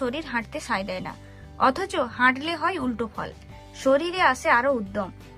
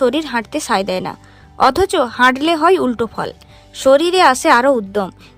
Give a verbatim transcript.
শরীর হাঁটতে সায় দেয় না, অথচ হাঁটলে হয় উল্টো ফল। শরীরে আসে আরো উদ্যম,